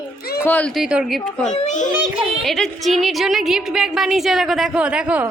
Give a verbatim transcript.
খোল তুই তোর গিফট খোল। এটা চিনির জন্য গিফট ব্যাগ বানিয়েছে, দেখো দেখো দেখো।